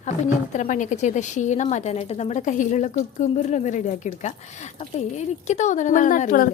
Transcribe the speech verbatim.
അപ്പോൾ ഇനി ഇത്രയും പണിയൊക്കെ ചെയ്ത ക്ഷീണം മാറ്റാനായിട്ട് നമ്മുടെ കയ്യിലുള്ള കുക്കുംബറിനൊന്ന് റെഡിയാക്കി എടുക്കാം. അപ്പോൾ എനിക്ക് തോന്നുന്നത്